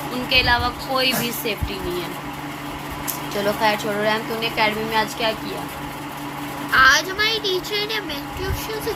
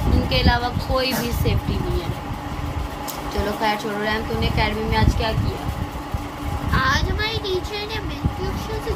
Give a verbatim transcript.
उनके अलावा कोई भी सेफ्टी नहीं है। चलो खैर छोड़ो रैम, तूने अकेडमी में आज क्या किया? आज हमारी टीचर ने मेंस्ट्रुएशन